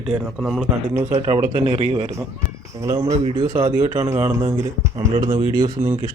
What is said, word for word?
കിട്ടിയായിരുന്നു. അപ്പോൾ നമ്മൾ കണ്ടിന്യൂസ് ആയിട്ട് അവിടെ തന്നെ എറിയുമായിരുന്നു. നിങ്ങൾ നമ്മുടെ വീഡിയോസ് ആദ്യമായിട്ടാണ് കാണുന്നതെങ്കിൽ നമ്മളിടുന്ന വീഡിയോസ് നിങ്ങൾക്ക്